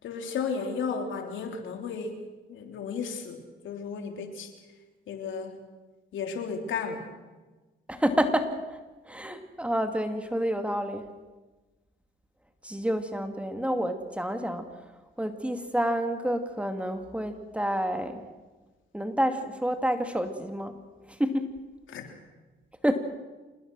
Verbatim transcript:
就是消炎药的话，你也可能会容易死，就是如果你被那个野兽给干了。啊，对，你说的有道理。急救箱，对，那我讲讲，我第三个可能会带，能带说带个手机吗？